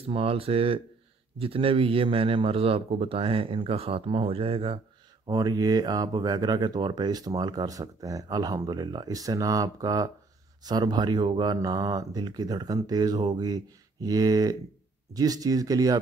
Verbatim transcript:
इस्तेमाल से जितने भी ये मैंने मर्ज़ आपको बताए हैं इनका ख़ात्मा हो जाएगा और ये आप वैगरा के तौर पे इस्तेमाल कर सकते हैं अल्हम्दुलिल्लाह। इससे ना आपका सर भारी होगा, ना दिल की धड़कन तेज़ होगी। ये जिस चीज़ के लिए आप